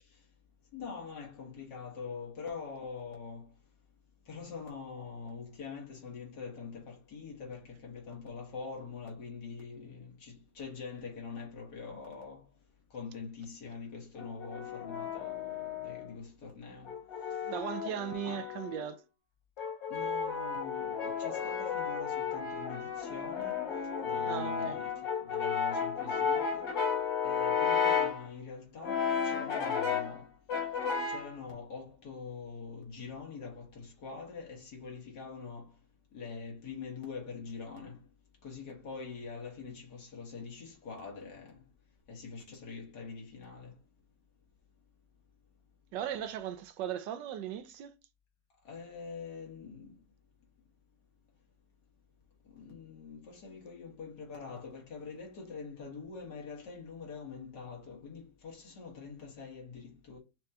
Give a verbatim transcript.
No, non è complicato, però, però sono, ultimamente sono diventate tante partite perché è cambiata un po' la formula, quindi ci- c'è gente che non è proprio contentissima di questo nuovo formato de- di questo torneo. Da quanti anni è cambiato? No, c'è stata finora soltanto un'edizione Ah, ok. di- della nuova Champions League e prima in realtà c'erano c'erano otto gironi da quattro squadre e si qualificavano le prime due per girone, così che poi alla fine ci fossero sedici squadre e si facessero gli ottavi di finale. E ora invece quante squadre sono all'inizio? Ehm, Mm, Forse mi coglie un po' impreparato perché avrei detto trentadue, ma in realtà il numero è aumentato, quindi forse sono trentasei addirittura.